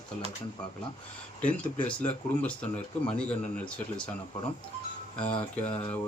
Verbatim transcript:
இருக்குன்னு பார்க்கலாம். டென்த் பிளேஸில் குடும்பஸ்தன் இருக்குது. மணிகண்டன் நடிச்சு ரிலீஸ் ஆன படம்.